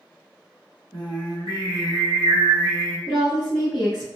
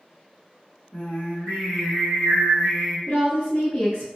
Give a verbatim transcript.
But all this may be explained